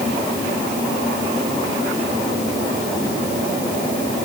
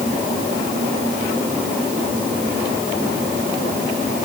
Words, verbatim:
(no speech)